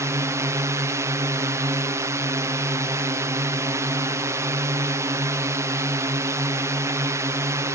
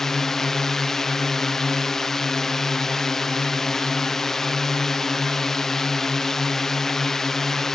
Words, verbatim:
(no speech)